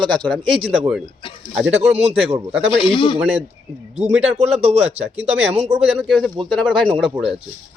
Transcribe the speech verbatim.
কাজ করে, আমি এই চিন্তা করে নিই, আর যেটা করে মন থেকে করবো, তাতে আমার এইটুকু মানে দু মিটার করলাম তবু আচ্ছা, কিন্তু আমি এমন করবো যেন কেউ বলতে না পারে ভাই নোংরা পড়ে যাচ্ছে।